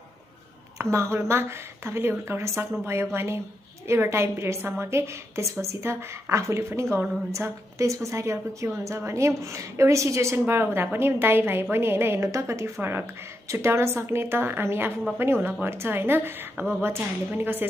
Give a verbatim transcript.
माहौलमा तपाईले वर्क गर्न सक्नुभयो भने एउटा टाइम पिरियडसम्म के त्यसपछि त आफूले पनि गर्नुहुन्छ। त्यसपछि अर्को के हुन्छ भने एउटै सिचुएसनबाट हुँदा पनि दाइ भाइ पनि हैन हेर्नु त कति फरक छुट्याउन सक्ने त हामी आफूमा पनि हुन पर्छ हैन। अब बच्चाहरूले पनि कसरी